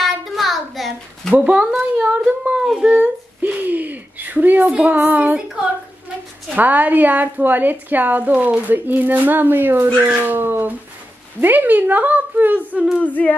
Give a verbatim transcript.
Yardım aldım. Babandan yardım mı aldın? Evet. Şuraya siz, bak. Sizi korkutmak için. Her yer tuvalet kağıdı oldu. İnanamıyorum. Demir, ne yapıyorsunuz ya?